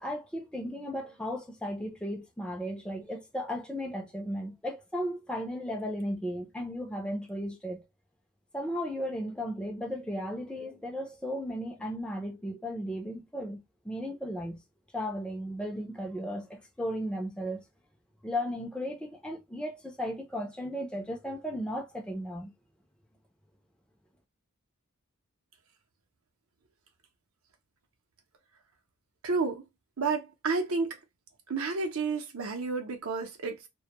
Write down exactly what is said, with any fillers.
I keep thinking about how society treats marriage like it's the ultimate achievement, like some final level in a game and you haven't reached it. Somehow you are incomplete, but the reality is there are so many unmarried people living full, meaningful lives, traveling, building careers, exploring themselves, learning, creating, and yet society constantly judges them for not settling down. True, but I think marriage is valued because it's